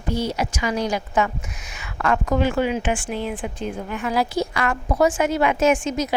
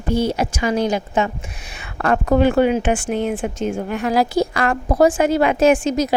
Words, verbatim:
भी अच्छा नहीं लगता, आपको बिल्कुल इंटरेस्ट नहीं है इन सब चीज़ों में। हालांकि आप बहुत सारी बातें ऐसी भी